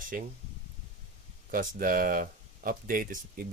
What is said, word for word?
because the update is